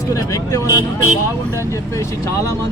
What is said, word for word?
వ్యక్తి ఎవరైనా ఉంటే బాగుండే అని చెప్పేసి చాలా మంది